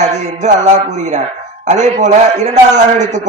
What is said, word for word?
என்று அல்லாஹ் கூறுகிறான். அதே போல இரண்டாவதாக எடுத்துக்கொள்ள